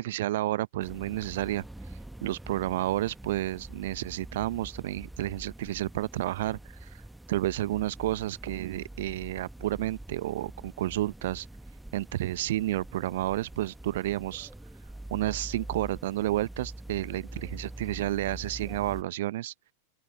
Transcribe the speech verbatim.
artificial ahora pues es muy necesaria. Los programadores pues necesitamos también inteligencia artificial para trabajar. Tal vez algunas cosas que eh, a puramente o con consultas entre senior programadores pues duraríamos unas cinco horas dándole vueltas. Eh, la inteligencia artificial le hace cien evaluaciones